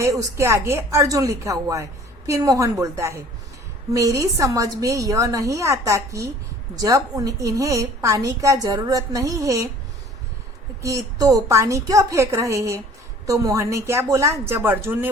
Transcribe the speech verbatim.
उसके आगे अर्जुन लिखा हुआ है। फिर मोहन बोलता है, मेरी समझ में यह नहीं आता कि जब इन्हें पानी का जरूरत नहीं है कि तो पानी क्यों फेंक रहे हैं। तो मोहन ने क्या बोला, जब अर्जुन ने